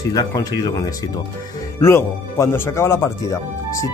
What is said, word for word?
si la has conseguido con éxito. Luego, cuando se acaba la partida, si